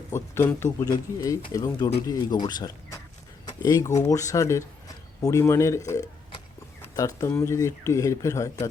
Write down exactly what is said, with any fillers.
অত্যন্ত উপযোগী এই এবং জরুরি এই গোবর সার। এই গোবর সারের পরিমাণের তারতম্য যদি একটু হেরফের হয় তা